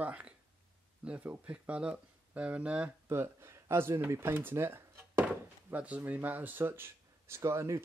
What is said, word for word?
crack. I don't know if it'll pick that up there and there, but as we're going to be painting it, that doesn't really matter as such. It's got a new